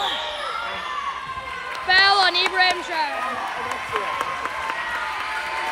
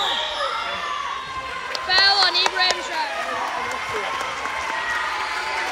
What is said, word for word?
Foul on Ibrahim Shah.